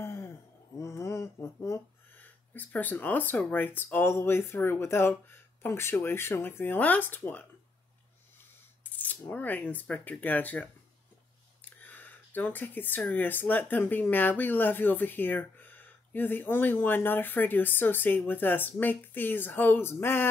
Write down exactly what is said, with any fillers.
Mm-hmm, mm-hmm. This person also writes all the way through without punctuation like the last one. All right, Inspector Gadget. Don't take it serious. Let them be mad. We love you over here. You're the only one not afraid to associate with us. Make these hoes mad.